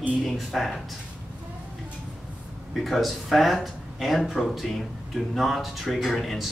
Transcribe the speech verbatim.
eating fat, because fat and protein do not trigger an insulin